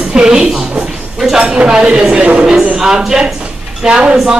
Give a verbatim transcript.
page, we're talking about it as, a, as an object. Now, as long